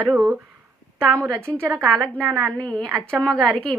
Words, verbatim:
తాము రచించిన కాలజ్ఞానాన్ని అచ్చమ్మ గారికి